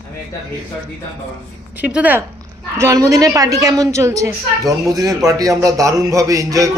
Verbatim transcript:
আমি একটা ভেটশট দিতাম বাবাকে। শিবদাদা, জন্মদিনের পার্টি কেমন চলছে? জন্মদিনের পার্টি আমরা দারুণ ভাবে এনজয়